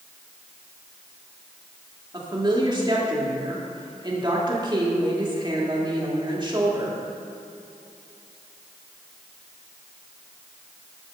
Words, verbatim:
A familiar step to hear, and Doctor King laid his hand on the young man's shoulder.